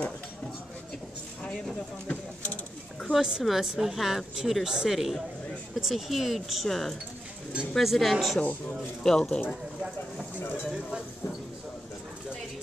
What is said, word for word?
Across from us we have Tudor City. It's a huge uh, residential building.